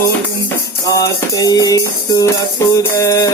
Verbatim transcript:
வார்த்தை அற்புத